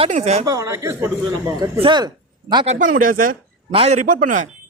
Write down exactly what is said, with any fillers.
காட்டுங்க sir. Sir நான் cut பண்ண முடியாது சார், நான் இதை ரிப்போர்ட் பண்ணுவேன்.